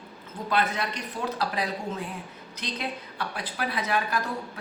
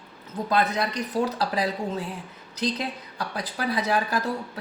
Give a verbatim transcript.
वो पाँच हज़ार के फोर्थ अप्रैल को हुए हैं, ठीक है। अब पचपन हज़ार का तो